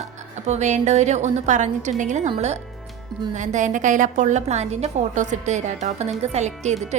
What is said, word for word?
അപ്പോൾ വേണ്ടവർ ഒന്ന് പറഞ്ഞിട്ടുണ്ടെങ്കിൽ നമ്മൾ എന്താ എൻ്റെ കയ്യിൽ അപ്പോൾ ഉള്ള പ്ലാന്റിൻ്റെ ഫോട്ടോസ് ഇട്ട് തരാം കേട്ടോ. അപ്പോൾ നിങ്ങൾക്ക് സെലക്ട് ചെയ്തിട്ട്